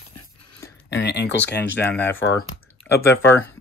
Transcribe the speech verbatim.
And the ankles can't hang down that far, up that far.